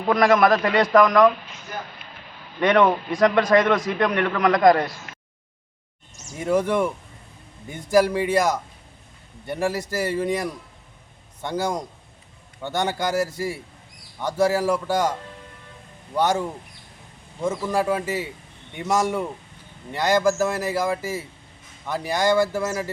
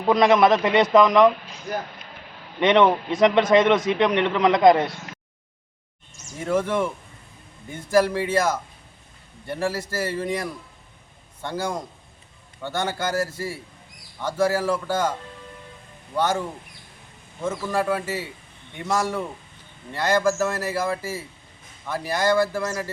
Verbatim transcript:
సంపూర్ణంగా మద్దతు తెలియజేస్తా ఉన్నాం. నేను ఇసంపల్లి సైదులు సిపిఎం నెల్లూరు మండల కార్యదర్శి. ఈరోజు డిజిటల్ మీడియా జర్నలిస్ట్ యూనియన్ సంఘం ప్రధాన కార్యదర్శి ఆధ్వర్యం లోపల వారు కోరుకున్నటువంటి డిమాండ్లు న్యాయబద్ధమైనవి కాబట్టి ఆ న్యాయబద్ధమైన